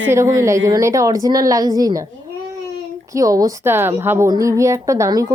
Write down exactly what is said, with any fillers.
সেরকমই লাগছে, মানে এটা অরিজিনাল লাগছেই না। কি অবস্থা ভাবো, নিভিয়া একটা দামি